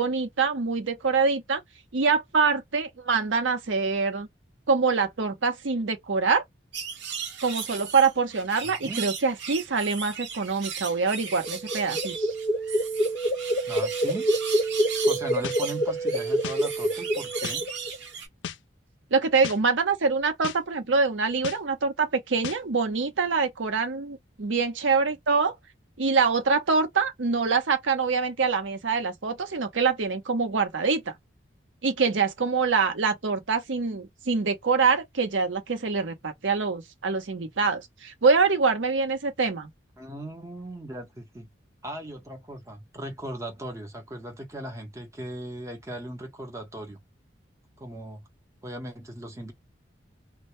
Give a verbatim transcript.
bonita, muy decoradita, y aparte mandan a hacer como la torta sin decorar, como solo para porcionarla, y creo que así sale más económica. Voy a averiguarme ese pedacito. ¿Ah, sí? O sea, no le ponen pastillaje a toda la torta, ¿por qué? Lo que te digo, mandan a hacer una torta, por ejemplo, de una libra, una torta pequeña, bonita, la decoran bien chévere y todo, y la otra torta no la sacan obviamente a la mesa de las fotos, sino que la tienen como guardadita, y que ya es como la, la torta sin, sin decorar, que ya es la que se le reparte a los, a los invitados. Voy a averiguarme bien ese tema. Mm, ya sí, sí. Ah, y otra cosa, recordatorios. Acuérdate que a la gente hay que, hay que darle un recordatorio, como obviamente los invitados